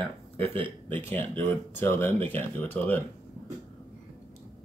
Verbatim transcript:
If it they can't do it till then, they can't do it till then.